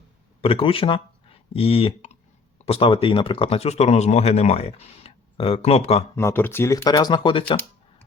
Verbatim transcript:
прикручена, і поставити її, наприклад, на цю сторону змоги немає. Кнопка на торці ліхтаря знаходиться.